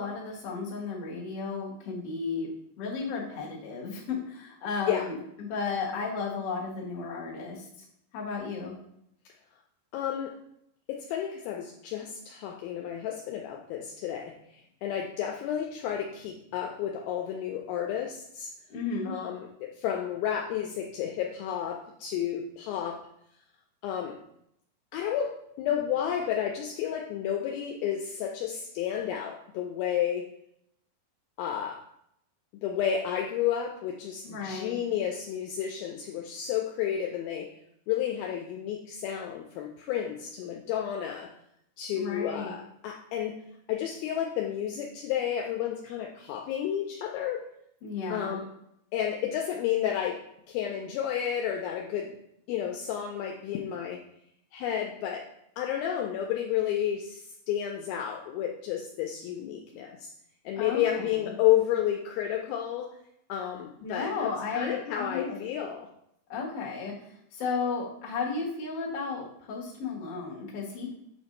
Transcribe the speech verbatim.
A lot of the songs on the radio can be really repetitive. Yeah. um, but I love a lot of the newer artists. How about you? Um, it's funny because I was just talking to my husband about this today, and I definitely try to keep up with all the new artists, hmm um, from rap music to hip hop to pop. Um, I don't know why, but I just feel like nobody is such a standout the way uh, the way I grew up with just Right. genius musicians who were so creative and they really had a unique sound from Prince to Madonna to uh, Right. I- and I just feel like the music today everyone's kind of copying each other. Yeah. Um, and it doesn't mean that I can't enjoy it or that a good, you know, song might be in my head, but I don't know. Nobody really stands out with just this uniqueness. And maybe I'm being Okay. overly critical, um, but No, that's kind of I how I I get it. feel. Okay. So, how do you feel about Post Malone? Because he